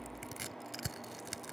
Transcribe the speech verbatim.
(no speech)